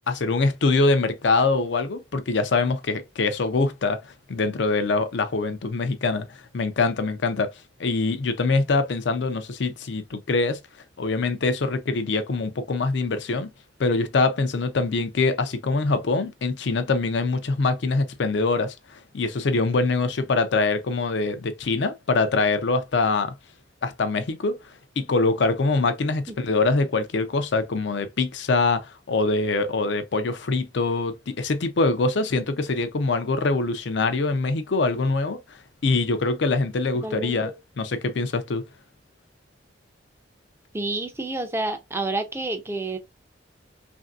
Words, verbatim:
hacer un estudio de mercado o algo, porque ya sabemos que, que eso gusta dentro de la, la juventud mexicana. Me encanta, me encanta. Y yo también estaba pensando, no sé si, si tú crees, obviamente eso requeriría como un poco más de inversión, pero yo estaba pensando también que así como en Japón, en China también hay muchas máquinas expendedoras. Y eso sería un buen negocio para traer como de, de China, para traerlo hasta, hasta México y colocar como máquinas expendedoras de cualquier cosa, como de pizza o de, o de pollo frito, ti- ese tipo de cosas. Siento que sería como algo revolucionario en México, algo nuevo, y yo creo que a la gente le gustaría. Totalmente. No sé qué piensas tú. Sí, sí, o sea, ahora que, que